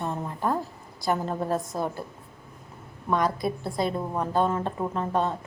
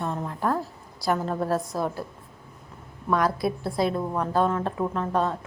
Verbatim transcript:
అనమాట. చందన brothers market side one town అంటారు, two town